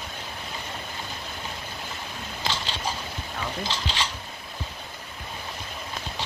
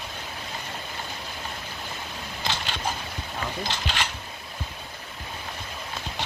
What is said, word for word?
Out there.